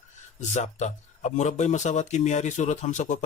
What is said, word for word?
ज़ाब्ता। अब मुरब्बई मसावात की मियारी सूरत हम सबको